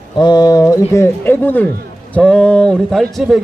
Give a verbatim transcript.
어, 이렇게 애군을 저 우리 달집에